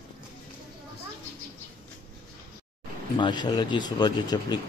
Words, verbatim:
माशाल्लाह जी, सुबह जो चपली